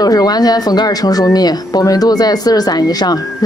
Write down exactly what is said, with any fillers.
都是完全封盖成熟米，波美度在四十三以上。